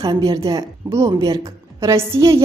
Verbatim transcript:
Хамберді Блумберг. Россия